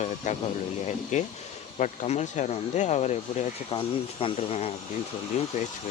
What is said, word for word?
தகவல் வெளியாக இருக்குது. பட் கமல் சார் வந்து அவரை எப்படியாச்சும் கன்வின்ஸ் பண்ணுறேன் அப்படின்னு சொல்லியும் பேச்சு